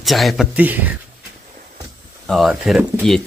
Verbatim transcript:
चाय पत्ती और फिर ये